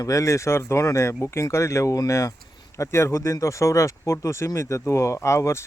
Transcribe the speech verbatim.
વહેલીસર ધોરણે બુકિંગ કરી લેવું. ને અત્યાર સુધી તો સૌરાષ્ટ્ર પૂરતું સીમિત હતું. આ વર્ષે